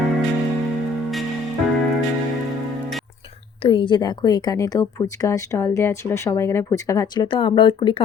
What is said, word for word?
তো এই যে দেখো এখানে তো ফুচকা স্টল দেওয়া ছিল, সবাই এখানে ফুচকা খাচ্ছিলো, তো আমরাও একটু